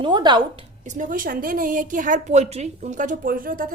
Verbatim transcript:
no doubt, इसमें कोई संदेह नहीं है कि हर पोइट्री, उनका जो पोइट्री होता था